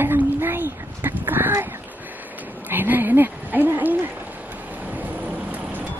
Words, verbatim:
Alang inay, tagal. Ayun na, ayun na, ayun na, ayun na.